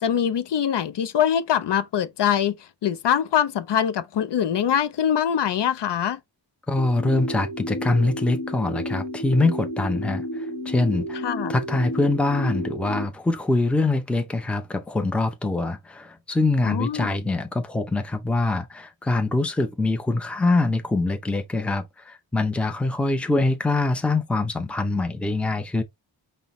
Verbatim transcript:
จะมีวิธีไหนที่ช่วยให้กลับมาเปิดใจหรือสร้างความสัมพันธ์กับคนอื่นได้ง่ายขึ้นบ้างไหมอะคะก็เริ่มจากกิจกรรมเล็กๆก่อนเลยครับที่ไม่กดดันครับเช่นค่ะทักทายเพื่อนบ้านหรือว่าพูดคุยเรื่องเล็กๆนะครับกับคนรอบตัวซึ่งงาอ๋อนวิจัยเนี่ยก็พบนะครับว่าการรู้สึกมีคุณค่าในกลุ่มเล็กๆนะครับมันจะค่อยๆช่วยให้กล้าสร้างความสัมพันธ์ใหม่ได้ง่ายขึ้น